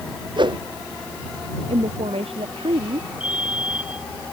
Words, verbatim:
in the formation of treaties